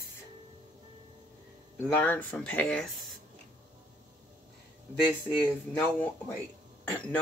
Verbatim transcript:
learn from past. This is no one, wait, no